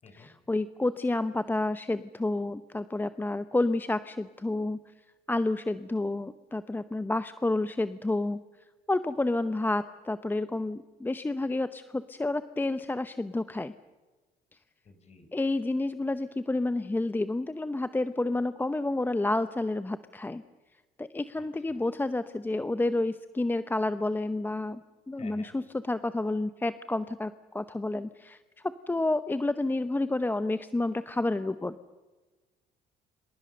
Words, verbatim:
হু, হু। ওই কচি আম পাতা সেদ্ধ, তারপরে আপনার কলমি শাক সেদ্ধ, আলু সেদ্ধ, তারপরে আপনার বাঁশকরল সেদ্ধ, অল্প পরিমাণ ভাত, তারপরে এরকম বেশিরভাগই হচ হচ্ছে ওরা তেল ছাড়া সেদ্ধ খায়। জি, এই জিনিসগুলা যে কি পরিমাণ হেলদি এবং দেখলাম ভাতের পরিমাণও কম এবং ওরা লাল চালের ভাত খায়। তো এখান থেকে আচ্ছা। বোঝা যাচ্ছে যে ওদের ওই স্কিনের কালার বলেন বা বা হ্যাঁ, মানে হ্যাঁ। সুস্থতার কথা বলেন, ফ্যাট কম থাকার কথা বলেন, সব তো এগুলো তো নির্ভরই করে অন মেক্সিমামটা খাবারের উপর।